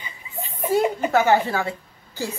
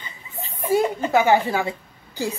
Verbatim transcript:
Si, li pataje nan vek kes